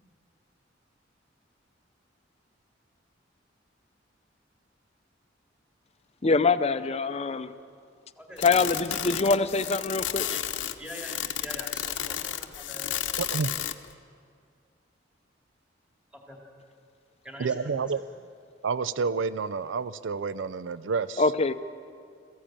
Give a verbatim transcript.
Yeah, my bad, y'all. Um, Kayala, did, did you want to say something real quick? Yeah, yeah, yeah, yeah. Okay. Can I? Yeah, I was, I was still waiting on a. I was still waiting on an address. Okay.